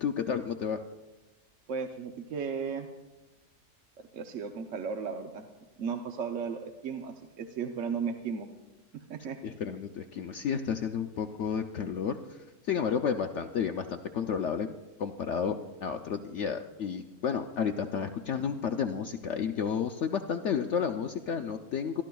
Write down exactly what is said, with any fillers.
¿Tú qué tal? ¿Cómo te va? Pues fíjate que ha sido con calor, la verdad. No han pasado lo de los esquimos, así que sigo esperando mi esquimo. Y esperando tu esquema. Sí, está haciendo un poco de calor. Sin embargo, pues bastante bien, bastante controlable comparado a otro día. Y bueno, ahorita estaba escuchando un par de música y yo soy bastante abierto a la música. No tengo